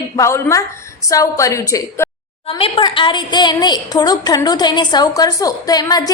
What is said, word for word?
બાઉલમાં સર્વ કર્યું છે. તો તમે પણ આ રીતે એને થોડુંક ઠંડુ થઈને સર્વ કરશો તો એમાં જે